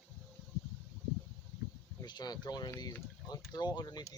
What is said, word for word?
I'm just trying to throw under these, throw underneath these